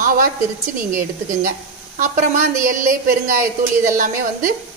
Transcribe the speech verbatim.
மாவாக திரித்து நீங்கள் எடுத்துக்குங்க. அப்புறமா அந்த எள்ளு பெருங்காயத்தூள் இதெல்லாமே வந்து